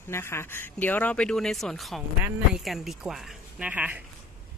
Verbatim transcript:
นะคะเดี๋ยวเราไปดูในส่วนของด้านในกันดีกว่านะคะ